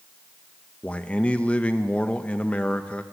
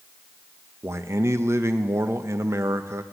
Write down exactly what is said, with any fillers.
Why any living mortal in America